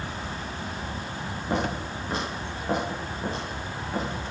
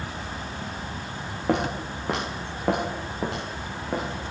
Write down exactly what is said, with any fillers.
(no speech)